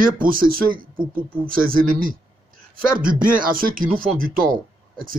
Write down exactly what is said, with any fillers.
Pour, pour, pour, pour ses ennemis. Faire du bien à ceux qui nous font du tort, et cetera.